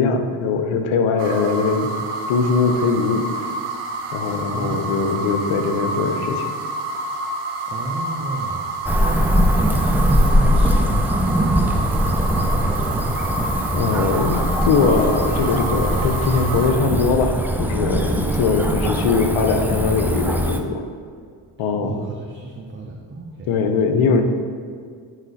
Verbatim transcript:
一样，我是陪我爱人来这边读书陪读，然后然后就就在这边做的事情。哦，做这个这个跟之前国内差不多吧，就是做持续发展相关领域。哦，对对，你有。